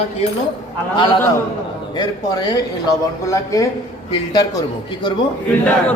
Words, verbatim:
কি হলো আলাদা হলো। এরপরে এই লবণগুলাকে ফিল্টার করব। কি করব? ফিল্টার।